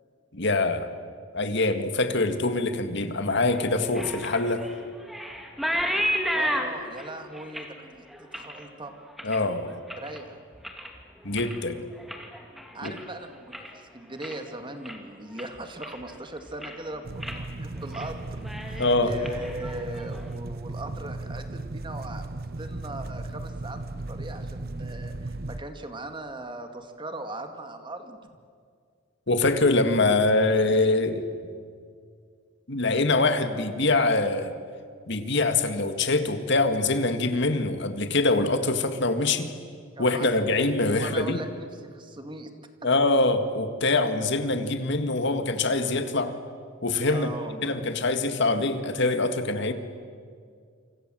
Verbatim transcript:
يا ايام، وفاكر التوم اللي كان بيبقى معاه كده فوق في الحله. مارينا. اه يا لهوي، ده كانت حتة خلطة. اه كانت رايقة. جدا. عارف بقى لما كنا في اسكندرية زمان من يجي عشر خمستاشر سنة كده، لما كنا رايحين بالقطر اه و- و- والقطر عطل بينا وفضلنا خمس ساعات في الطريق عشان ما كانش معانا تذكرة وقعدنا على الأرض. وفاكر لما لقينا واحد بيبيع بيبيع سندوتشات وبتاع، ونزلنا نجيب منه قبل كده والقطر فاتنا ومشي، كان واحنا حصل. راجعين من وأنا الرحله أقول لك دي. نفسي في السميت. اه وبتاع، ونزلنا نجيب منه وهو ما كانش عايز يطلع، وفهمنا بعد اه كده ما كانش عايز يطلع ليه، اتاري القطر كان عيب.